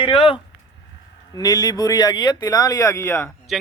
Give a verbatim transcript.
ਨੀਲੀ ਬੂਰੀ ਆ ਗਈ ਆ, ਤਿਲਾਂ ਵਾਲੀ ਆ ਗਈ ਆ।